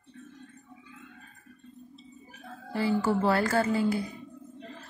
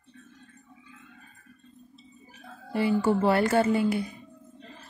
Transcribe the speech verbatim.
तो इनको बॉईल कर लेंगे।